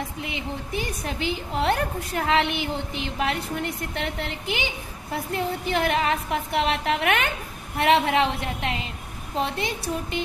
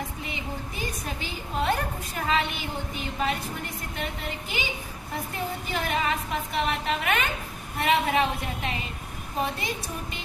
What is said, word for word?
फसलें होती सभी और खुशहाली होती। बारिश होने से तरह तरह की फसलें होती और आसपास का वातावरण हरा भरा हो जाता है। पौधे छोटे